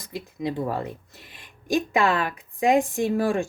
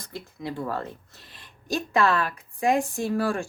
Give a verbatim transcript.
розквіт небувалий. І так, це сімерочка.